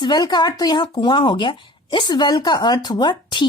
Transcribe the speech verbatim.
well का अर्थ तो यहाँ कुआं हो गया, इस वेल का अर्थ हुआ ठीक